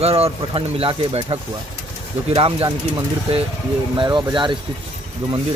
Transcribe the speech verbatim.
नगर और प्रखंड मिला के बैठक हुआ, जो कि राम जानकी मंदिर पे ये मैरवा बाजार स्थित जो मंदिर